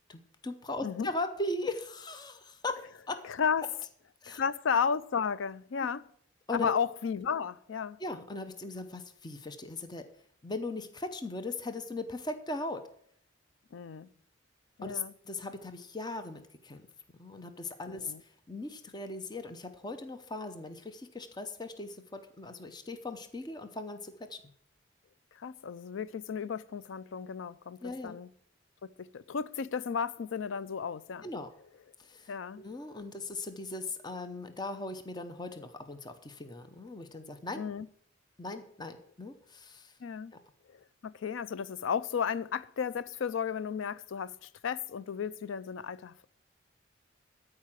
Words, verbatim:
Du du brauchst Mhm. Therapie. Krass, krasse Aussage, ja. Und Aber dann auch wie wahr, ja. ja, und dann habe ich zu ihm gesagt: „Was, wie verstehe“ er sagte: „Wenn du nicht quetschen würdest, hättest du 'ne perfekte Haut.“ Mhm. Und Ja. das das habe ich da habe ich Jahre mit gekämpft, ne, und habe das alles Mhm. nicht realisiert. Und ich habe heute noch Phasen, wenn ich richtig gestresst wäre, stehe ich sofort also, ich stehe vorm Spiegel und fange an zu quetschen. Krass, also, es ist wirklich so 'ne Übersprungshandlung, genau. Kommt Ja, das ja. dann drückt sich d drückt sich das im wahrsten Sinne dann so aus, ja. Genau. Ja. Ne, und das ist so dieses ähm, da haue ich mir dann heute noch ab und zu auf die Finger, ne, wo ich dann sage: „Nein, Mhm. nein, nein“, ne? Ja. Ja. Okay, also, das ist auch so ein Akt der Selbstfürsorge, wenn du merkst, du hast Stress und du willst wieder in so 'ne alte Haf